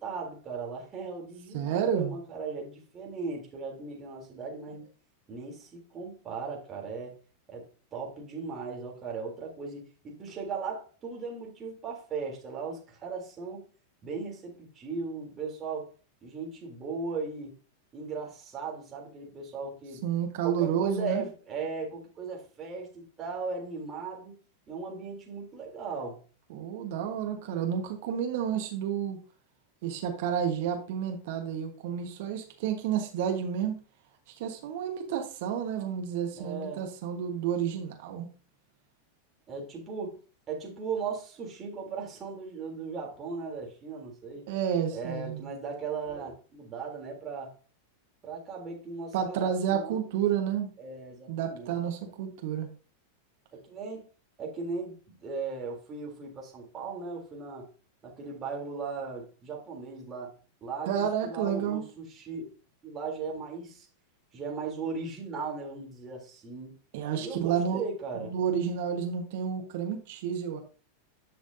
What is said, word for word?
lotado, cara. Lá é o Sério? desgrama, cara, já é diferente, que eu já vivi na cidade, mas nem se compara, cara. É, é top demais, ó, cara. É outra coisa. E, e tu chega lá, tudo é motivo pra festa. Lá os caras são bem receptivos, o pessoal, gente boa e engraçado, sabe? Aquele pessoal que Sim, qualquer caloroso, coisa né? é, é, qualquer coisa é festa e tal, é animado. E é um ambiente muito legal. Pô, da hora, cara. Eu nunca comi não esse do esse acarajé apimentado aí. Eu comi só isso que tem aqui na cidade mesmo. Acho que é só uma imitação, né? Vamos dizer assim, uma É, imitação do, do original. é tipo, é tipo o nosso sushi com a operação do, do Japão, né? Da China, não sei. É, É, que sim. nós dá aquela mudada, né? Pra, pra caber aqui na nossa Pra trazer a relação. cultura, né? É, Adaptar a exatamente. nossa cultura. É que nem, é que nem é, eu fui, eu fui para São Paulo, né? Eu fui na, naquele bairro lá japonês lá. Lá diz que Caraca, lá o, o legal. sushi lá já é mais, já é mais original, né? Vamos dizer assim. Eu E acho que eu lá gostei, no, no cara. original eles não tem o creme cheese, eu.